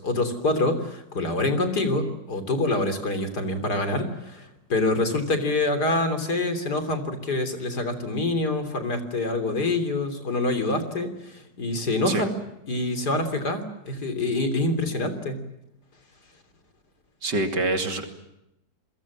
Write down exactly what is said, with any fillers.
otros cuatro colaboren contigo o tú colabores con ellos también para ganar, pero resulta que acá, no sé, se enojan porque les- le sacaste un minion, farmeaste algo de ellos o no lo ayudaste y se Sí. enojan y se van a F K. Es, que- es- es impresionante. Sí, que eso es,